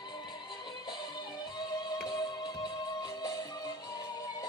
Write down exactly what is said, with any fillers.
(no speech)